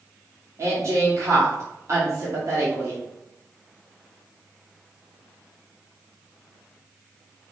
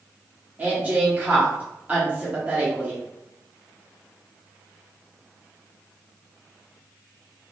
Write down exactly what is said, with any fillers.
Aunt Jane coughed unsympathetically.